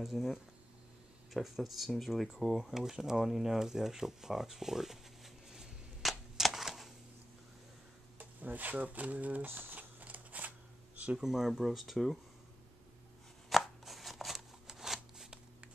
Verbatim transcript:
in it, which I, that seems really cool. I wish all I need now is the actual box for it. Next up is Super Mario Bros. two.